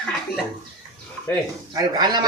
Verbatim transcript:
Eh, ayo kan nama